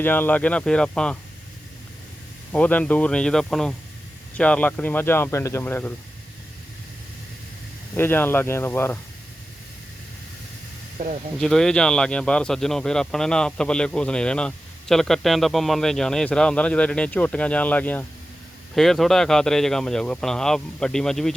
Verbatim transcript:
ਜਾਣ ਲੱਗੇ ना फिर ਆਪਾਂ ਉਹ दिन दूर नहीं ਜਦੋਂ ਆਪਾਂ ਨੂੰ चार ਲੱਖ ਦੀ ਮੱਝ ਆਮ ਪਿੰਡ 'ਚ ਮਿਲਿਆ ਕਰੂ। ਇਹ ਜਾਣ ਲੱਗ ਗਿਆ ਤਾਂ ਬਾਹਰ ਜਦੋਂ ਇਹ ਜਾਣ ਲੱਗ ਗਿਆ ਬਾਹਰ ਸੱਜਣੋਂ ਫਿਰ ਆਪਣੇ ਨਾ ਹੱਥ ਪੱਲੇ ਕੁਛ ਨਹੀਂ ਰਹਿਣਾ। ਚੱਲ ਕੱਟਿਆਂ ਦਾ ਆਪਾਂ ਮੰਨਦੇ ਜਾਣੇ ਇਸ ਰਾਹ ਹੁੰਦਾ ਨਾ ਜਦੋਂ ਜਿਹੜੀਆਂ ਝੋਟੀਆਂ ਜਾਣ ਲੱਗ ਗਈਆਂ ਫਿਰ ਥੋੜ੍ਹਾ ਜਿਹਾ ਖਾਤਰੇ 'ਚ ਕੰਮ ਜਾਊਗਾ ਆਪਣਾ। ਆਹ ਵੱਡੀ ਮੱਝ ਵੀ